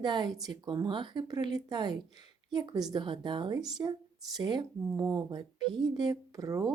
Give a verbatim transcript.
ці комахи пролітають. Як ви здогадалися, це мова піде про